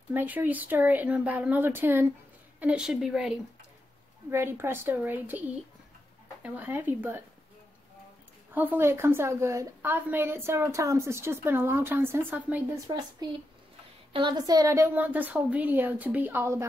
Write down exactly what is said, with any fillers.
Make sure you stir it in about another ten, and it should be ready. Ready, presto, ready to eat, and what have you, but hopefully it comes out good. I've made it several times. It's just been a long time since I've made this recipe. And like I said, I didn't want this whole video to be all about